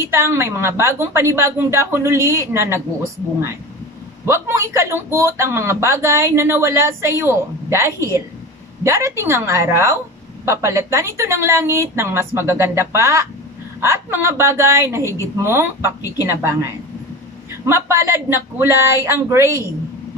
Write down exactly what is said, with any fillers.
kitang may mga bagong panibagong dahon uli na nag-uusbungan. Huwag mong ikalungkot ang mga bagay na nawala sa iyo dahil darating ang araw, papalitan ito ng langit ng mas magaganda pa at mga bagay na higit mong pakikinabangan. Mapalad na kulay ang gray.